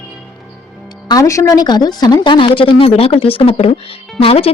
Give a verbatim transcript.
ఆ విషయంలోనే కాదు, సమంత నాగచైతన్య విడాకులు తీసుకున్నప్పుడు నాగచైతన్య